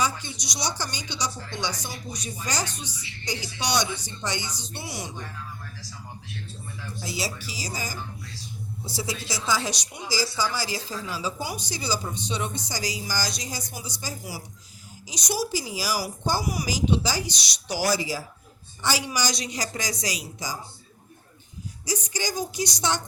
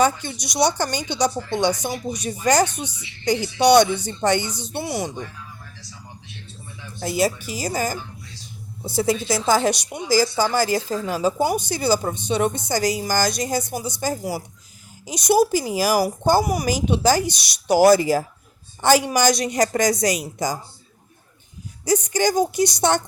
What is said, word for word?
que o deslocamento da população por diversos territórios e países do mundo. Aí aqui, né, você tem que tentar responder, tá, Maria Fernanda? Com o auxílio da professora, observe a imagem e responda as perguntas. Em sua opinião, qual momento da história a imagem representa? Descreva o que está